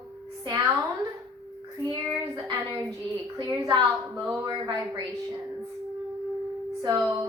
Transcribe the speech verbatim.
Sound clears the energy, clears out lower vibrations. So